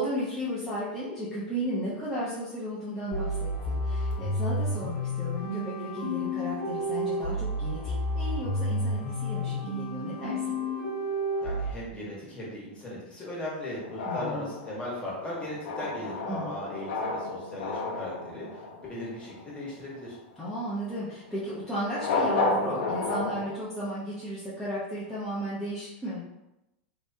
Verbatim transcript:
Golden Retriever sahiplenince köpeğinin ne kadar sosyal olduğundan bahsetti. E, sana da sormak istiyorum. Bu köpek ve kedilerin karakteri sence daha çok genetik mi yoksa insan etkisiyle mi şekilleniyor? Ne dersin? Yani hem genetik hem de insan etkisi önemli. Irklar arası temel farklar genetikten gelir ama eğitim ve sosyalleşme karakteri belirli bir şekilde değiştirebilir. Aa, anladım. Peki utangaç bir yavru insanlarla çok zaman geçirirse karakteri tamamen değişir mi?